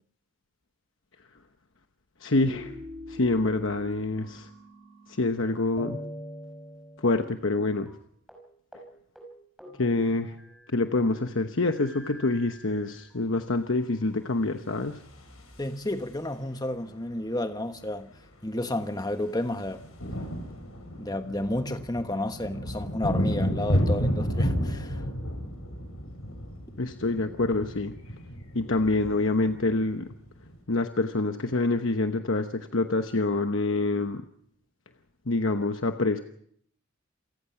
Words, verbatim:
Sí, sí, en verdad es, sí es algo fuerte, pero bueno, ¿qué, qué le podemos hacer? Sí, es eso que tú dijiste, es, es bastante difícil de cambiar, ¿sabes? Sí, sí, porque uno es un solo consumidor individual, ¿no? O sea, incluso aunque nos agrupemos de, de, de muchos que uno conoce, somos una hormiga al lado de toda la industria. Estoy de acuerdo, sí. Y también, obviamente, el- las personas que se benefician de toda esta explotación, eh, digamos, aprecian